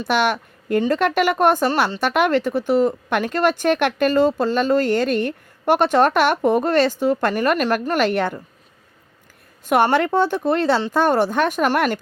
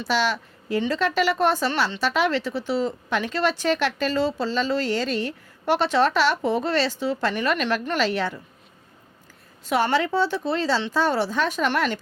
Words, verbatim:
ఎండు కట్టెల కోసం అంతటా వెతుకుతూ పనికి వచ్చే కట్టెలు పుల్లలు ఏరి ఒకచోట పోగు వేస్తూ పనిలో నిమగ్నులయ్యారు. సోమరిపోతుకు ఇదంతా వృధాశ్రమ అని